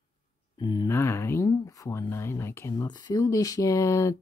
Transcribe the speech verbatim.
nine. For nine, I cannot fill this yet.